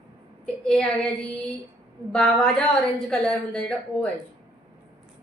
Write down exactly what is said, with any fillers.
ਤੇ ਇਹ ਆ ਗਿਆ ਜੀ ਬਾਵਾ ਜਾਂ orange ਕਲਰ ਹੁੰਦਾ ਜਿਹੜਾ ਉਹ ਹੈ ਜੀ।